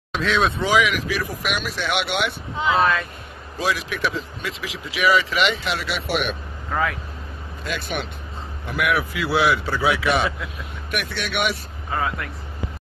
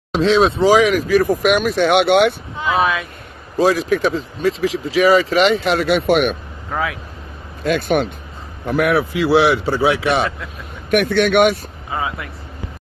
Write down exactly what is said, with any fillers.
I'm here with Roy and his beautiful family. Say hi, guys. Hi. Roy just picked up his Mitsubishi Pajero today. How did it go for you? Great. Excellent. A man of few words, but a great car. Thanks again, guys. All right, thanks.